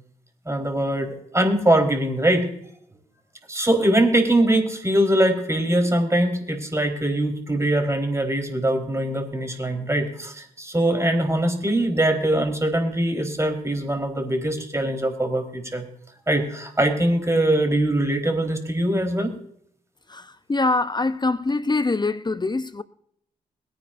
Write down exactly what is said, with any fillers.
uh, the word unforgiving, right? So even taking breaks feels like failure sometimes. It's like uh, you today are running a race without knowing the finish line, right? So and honestly, that uh, uncertainty itself is one of the biggest challenge of our future, right? I think. Uh, do you relatable this to you as well? Yeah, I completely relate to this.